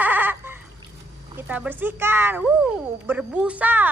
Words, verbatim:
Kita bersihkan. Wuh, berbusa.